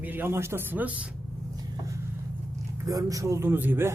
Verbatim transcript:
Bir yamaçtasınız. Görmüş olduğunuz gibi